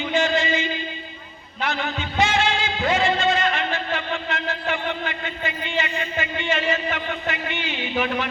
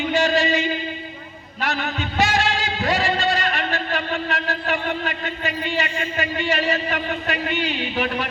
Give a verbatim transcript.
ನಾನು ತಿಪ್ಪಾರಲ್ಲಿ ಬೋರಣ್ಣವರ ಅಣ್ಣನ್ ತಮ್ಮನ್ ಅಣ್ಣನ್ ತಮ್ಮನ್ ಅಕ್ಕನ್ ತಂಗಿ ಅಕ್ಕನ್ ತಂಗಿ ಅಳಿಯನ್ ತಮ್ಮನ್ ತಂಗಿ ದೊಡ್ಡ